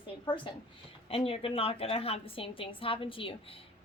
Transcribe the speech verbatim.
same person, and you're not going to have the same things happen to you.